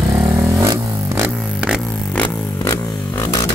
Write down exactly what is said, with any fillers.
(no speech)